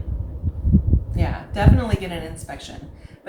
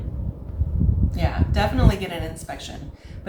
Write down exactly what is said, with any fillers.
Yeah, definitely get an inspection.